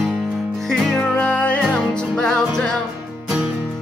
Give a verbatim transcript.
Here I am to bow down